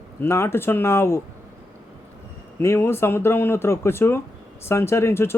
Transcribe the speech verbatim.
నాటుచున్నావు. నీవు సముద్రమును త్రొక్కుచు సంచరించుచు